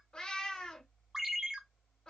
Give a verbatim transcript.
(no speech)